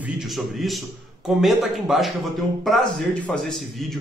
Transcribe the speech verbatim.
vídeo sobre isso, comenta aqui embaixo que eu vou ter o prazer de fazer esse vídeo